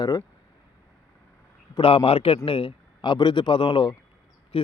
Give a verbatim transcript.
ఇప్పుడు ఆ మార్కెట్ని అభివృద్ధి పదంలో